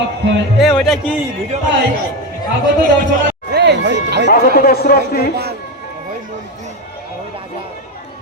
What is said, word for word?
এ ওইটা কি ভিডিও ভাই আগত দর্শনার্থী এই আগত দর্শনার্থী ওই মন্ত্রী ওই রাজা